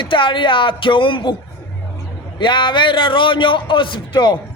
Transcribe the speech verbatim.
Hospitali ya Kiumbu ya Wera Ronyo Hospital.